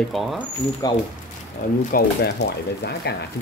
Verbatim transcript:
có nhu cầu nhu cầu về hỏi về giá cả